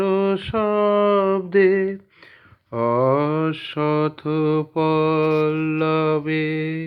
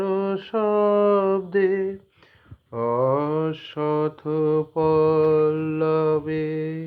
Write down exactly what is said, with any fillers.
শব্দে অশত পল্লবে।